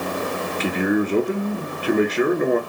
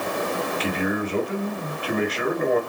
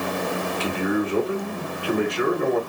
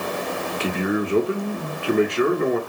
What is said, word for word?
Keep your ears open to make sure no one